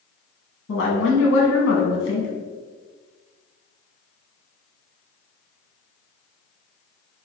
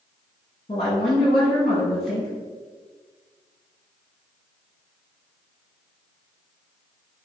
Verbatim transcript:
Well, I wonder what her mother would think.